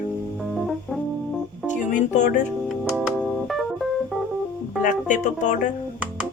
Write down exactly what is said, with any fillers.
cumin powder, black pepper powder,